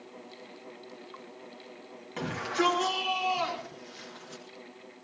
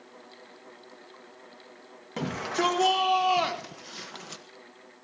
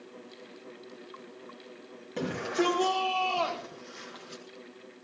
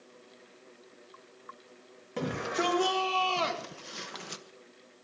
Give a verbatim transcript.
Come on!